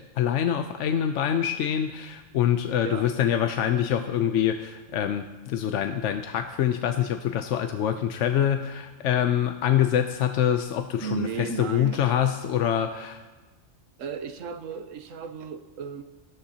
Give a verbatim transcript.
alleine auf eigenen Beinen stehen und äh, ja. du wirst dann ja wahrscheinlich auch irgendwie ähm, so dein, deinen Tag füllen. Ich weiß nicht, ob du das so als Work and Travel ähm, angesetzt hattest, ob du schon nee, eine feste nein. Route hast oder... Äh, ich habe, ich habe äh,